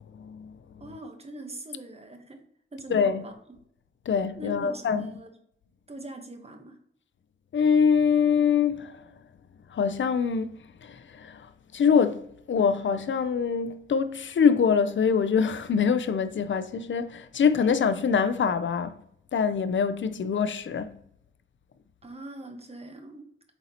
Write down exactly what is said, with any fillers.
哇，真的四个月，那真的好对棒。对，那那什要办，么度假计划吗？嗯，好像，其实我我好像都去过了，所以我就没有什么计划。其实其实可能想去南法吧，但也没有具体落实。啊，这样。